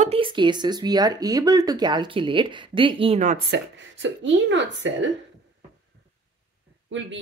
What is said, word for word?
In these cases, we are able to calculate the E naught cell. So E naught cell will be